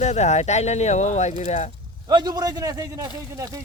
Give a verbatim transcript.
দাদা টাইলা নিয়ে বাবা ভাই কইরা ওই যে পুরো এই জন্য আছে এই জন্য আছে এই জন্য আছে